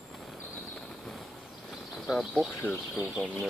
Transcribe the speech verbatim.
Daar bochtjes zo van. Uh...